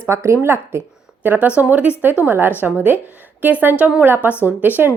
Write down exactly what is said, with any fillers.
Spa cream लागते. तर आता समोर दिसतंय तुम्हाला आरशामध्ये केसांच्या मुळापासून ते शेंड